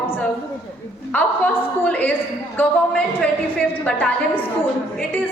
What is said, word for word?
So, our first school is Government twenty-fifth Battalion School. It is